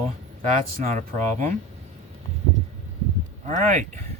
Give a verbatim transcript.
That's not a problem. All right.